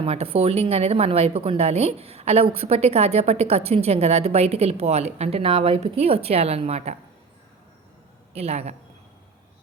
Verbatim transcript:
అన్నమాట. ఫోల్డింగ్ అనేది మన వైపుకు ఉండాలి. అలా ఉక్సు పట్టి కాజా పట్టి ఖర్చు ఉంచాం కదా, అది బయటికి వెళ్ళిపోవాలి, అంటే నా వైపుకి వచ్చేయాలన్నమాట. ఇలాగా